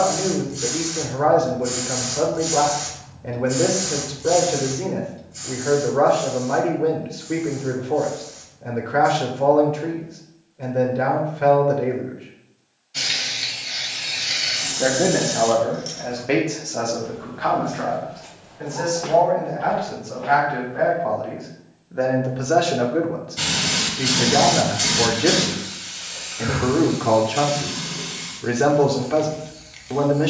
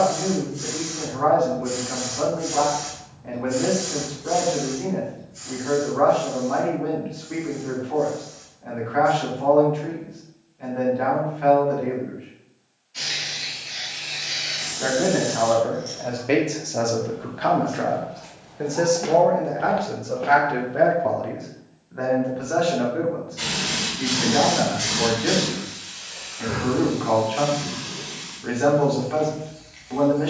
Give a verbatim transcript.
About noon, the eastern horizon would become suddenly black, and when this had spread to the zenith, we heard the rush of a mighty wind sweeping through the forest, and the crash of falling trees, and then down fell the deluge. Their goodness, however, as Bates says of the Kukama tribe, consists more in the absence of active bad qualities than in the possession of good ones. The Tagana, or gypsy, in Peru called chansi, resembles a pheasant. When the